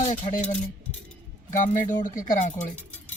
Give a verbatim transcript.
ਦੇ ਖੜੇ ਬੰਨੇ ਗਾਮੇ ਡੋੜ ਕੇ ਘਰਾਂ ਕੋਲੇ